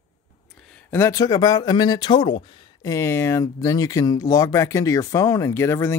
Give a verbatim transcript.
And that took about a minute total. And then you can log back into your phone and get everything